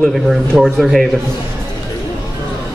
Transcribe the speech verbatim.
living room towards their haven.